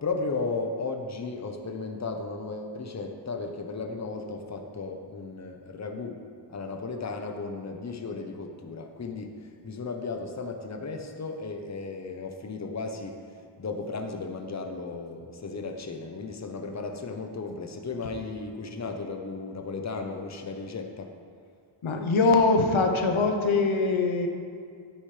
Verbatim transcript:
Proprio oggi ho sperimentato una nuova ricetta perché per la prima volta ho fatto un ragù alla napoletana con dieci ore di cottura. Quindi mi sono avviato stamattina presto e, e ho finito quasi dopo pranzo per mangiarlo stasera a cena. Quindi è stata una preparazione molto complessa. Tu hai mai cucinato il ragù napoletano? Conosci la ricetta? Ma io faccio a volte